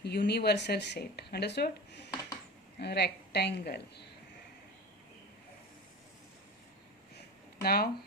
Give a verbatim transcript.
universal set. Understood? Rectangle. Now